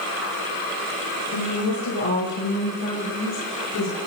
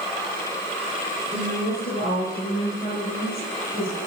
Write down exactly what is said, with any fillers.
The Mister Walton